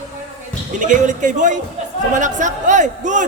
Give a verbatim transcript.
Binigay ulit kay Boy. Sumalaksak. Oy, good!